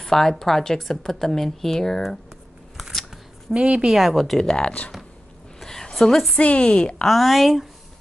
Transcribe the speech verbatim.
five projects and put them in here. Maybe I will do that. So let's see. I